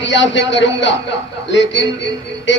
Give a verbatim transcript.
क्रिया से करूंगा, लेकिन एक